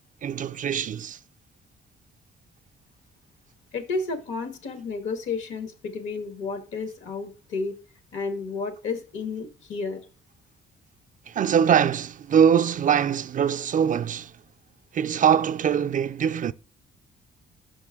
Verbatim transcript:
interpretations. It is a constant negotiations between what is out there and what is in here. And sometimes those lines blur so much, it's hard to tell the difference.